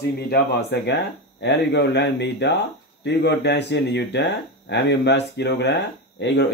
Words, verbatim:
meter per second, L equal nine meter, T equal ten newton, M equal mass kilogram, A equal